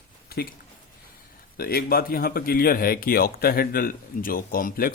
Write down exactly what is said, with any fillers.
ठीक। तो एक बात यहाँ पर क्लियर है कि ऑक्टाहेड्रल जो कॉम्प्लेक्स